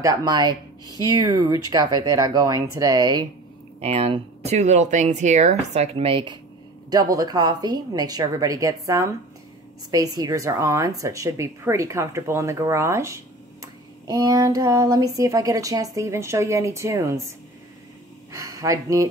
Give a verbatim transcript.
Got my huge cafetera going today, and two little things here so I can make double the coffee, make sure everybody gets some. Space heaters are on, so it should be pretty comfortable in the garage. And uh, let me see if I get a chance to even show you any tunes. I need